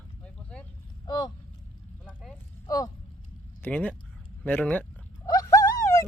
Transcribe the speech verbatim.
May puset? Oh. Malaki? Oh. Tingin nga. Meron nga.